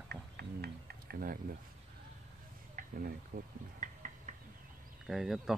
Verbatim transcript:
Ừ, cái này cũng được, cái này cốt cây rất to.